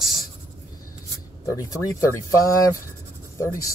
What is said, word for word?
thirty-six, thirty-three, thirty-five, thirty-six.